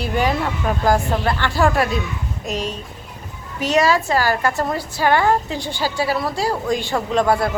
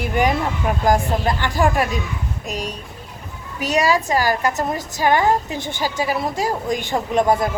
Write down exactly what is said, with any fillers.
দিবেন আপনার, প্লাস আমরা আঠারোটা ডিম, এই পেঁয়াজ আর কাঁচামরিচ ছাড়া তিনশো ষাট টাকার মধ্যে ওই সবগুলো বাজার